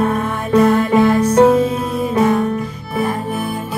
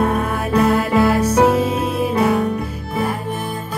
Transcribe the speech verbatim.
La la la si la.